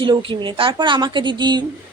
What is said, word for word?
দিলেও কিনে। তারপর আমাকে দিদি